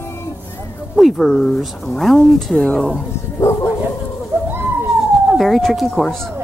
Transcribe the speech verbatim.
Weavers, round two. A very tricky course.